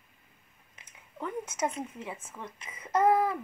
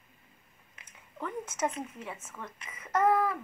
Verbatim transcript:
Und da sind wir wieder zurück. Ähm,